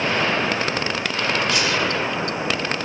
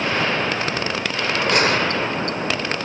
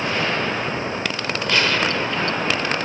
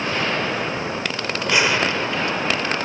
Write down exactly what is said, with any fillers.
(no speech)